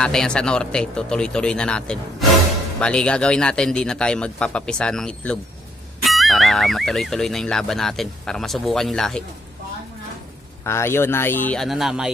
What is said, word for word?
natin yan sa norte, tutuloy-tuloy na natin. Bali gagawin natin, di na tayo magpapapisa ng itlog para matuloy-tuloy na yung laban natin, para masubukan yung lahi. Ayun, uh, ay ano na, may